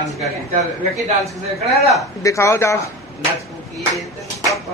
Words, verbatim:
dance कर चल वेखी dance किसे करेगा दिखाओ डांस नच